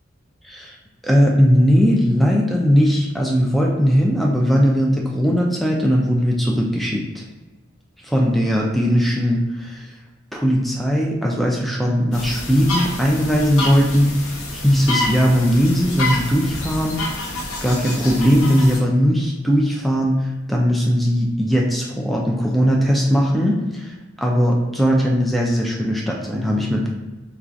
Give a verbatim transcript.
Äh, ne, leider nicht. Also, wir wollten hin, aber wir waren ja während der Corona-Zeit und dann wurden wir zurückgeschickt von der dänischen Polizei. Also, als wir schon nach Schweden einreisen wollten, hieß es: „Ja, wohin gehen Sie? Sollen Sie durchfahren? Gar kein Problem. Wenn Sie aber nicht durchfahren, dann müssen Sie jetzt vor Ort 'n Corona-Test machen.“ Aber soll anscheinend 'ne sehr, sehr schöne Stadt sein, habe ich mitbekommen.